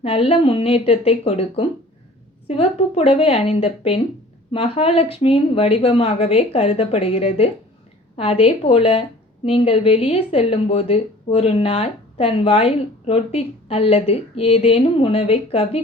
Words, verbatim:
நல்ல முன்னேற்றத்தை கொடுக்கும். சிவப்பு புடவை அணிந்த பெண் மகாலட்சுமியின் வடிவமாகவே கருதப்படுகிறது. அதே போல நீங்கள் வெளியே செல்லும்போது ஒரு நாய் தன் வாயில் ரொட்டி அல்லது ஏதேனும் உணவை கவ்வி